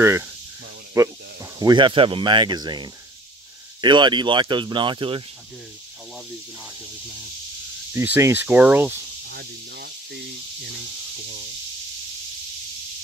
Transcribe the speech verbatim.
True. But we have to have a magazine. Eli, do you like those binoculars? I do. I love these binoculars, man. Do you see any squirrels? I do not see any squirrels.